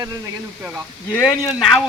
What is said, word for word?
ಏನು ಉಪಯೋಗ? ಏನಿಲ್ಲ, ನಾವು